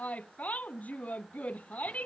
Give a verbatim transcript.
I found you a good hiding